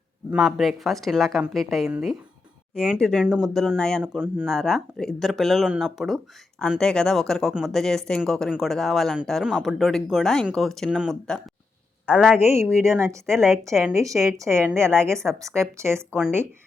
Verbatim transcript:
మా బ్రేక్ఫాస్ట్ ఇలా కంప్లీట్ అయింది. ఏంటి రెండు ముద్దలు ఉన్నాయి అనుకుంటున్నారా? ఇద్దరు పిల్లలు ఉన్నప్పుడు అంతే కదా, ఒకరికి ఒక ముద్ద చేస్తే ఇంకొకరు ఇంకోటి కావాలంటారు. మా బుడ్డోడికి కూడా ఇంకొక చిన్న ముద్ద. అలాగే ఈ వీడియో నచ్చితే లైక్ చేయండి, షేర్ చేయండి, అలాగే సబ్స్క్రైబ్ చేసుకోండి.